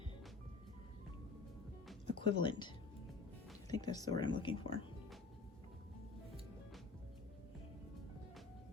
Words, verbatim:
equivalent. I think that's the word I'm looking for.